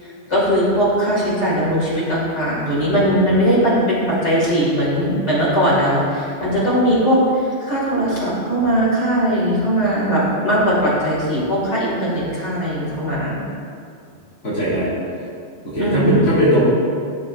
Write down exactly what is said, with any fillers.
ก็คือพวกค่าใช้จ่ายดำรงชีวิตต่างๆเดี๋ยวนี้มันมันไม่ได้มันเป็นปัจจัยสี่เหมือนเหมือนเมื่อก่อนแล้วมันจะต้องมีพวกค่าโทรศัพท์เข้ามาค่าอะไรอย่างนี้เข้ามาแบบมากกว่าปัจจัยสี่พวกค่าอินเทอร์เน็ตค่าอะไรเข้ามาเข้าใจได้โอเคถ้าเป็นถ้าเป็นตรง